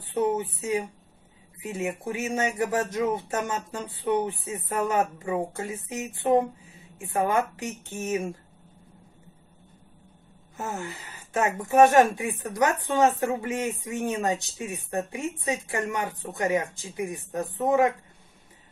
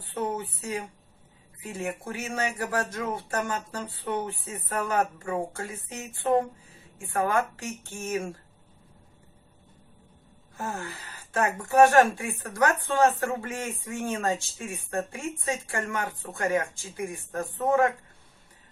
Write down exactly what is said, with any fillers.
соусе, филе куриное габаджо в томатном соусе, салат брокколи с яйцом и салат пекин. Так, баклажан триста двадцать у нас рублей, свинина четыреста тридцать, кальмар в сухарях четыреста сорок,